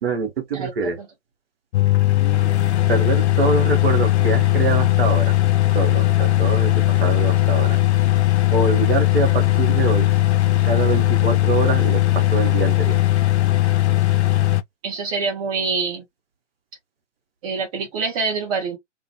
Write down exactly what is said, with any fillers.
Melanie, ¿tú qué prefieres? ¿Perder todos los recuerdos que has creado hasta ahora? Todos, o sea, todo de tu pasado hasta ahora. O olvidarte a partir de hoy, cada veinticuatro horas de lo que pasó el día anterior. Eso sería muy... Eh, la película esta de Drew Barrymore.